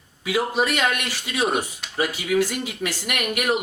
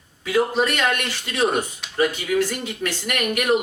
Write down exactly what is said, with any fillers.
Blokları yerleştiriyoruz. Rakibimizin gitmesine engel oluyoruz.